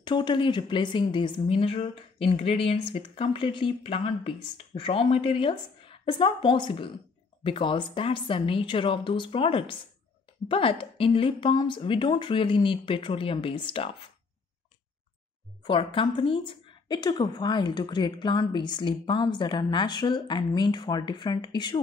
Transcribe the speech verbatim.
totally replacing these mineral ingredients with completely plant-based raw materials is not possible because that's the nature of those products. But in lip balms, we don't really need petroleum-based stuff. For companies, it took a while to create plant-based lip balms that are natural and meant for different issues.